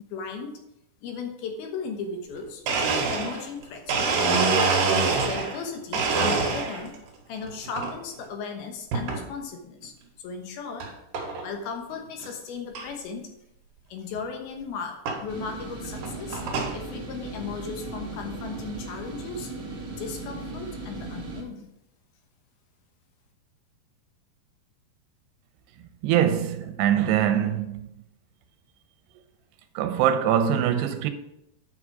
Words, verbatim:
blind, even capable individuals to emerging threats. So diversity, on the other hand, kind of sharpens the awareness and responsiveness. So in short, while comfort may sustain the present, enduring and mar- remarkable success, it frequently emerges from confronting challenges, discomfort, and the unknown. Yes, and then comfort also nurtures creativity.